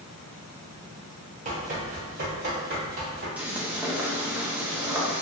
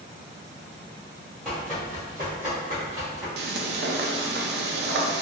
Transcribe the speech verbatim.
(no speech)